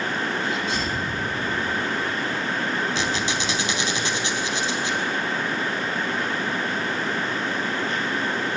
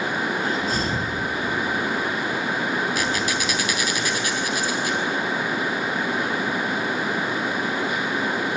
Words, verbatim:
(no speech)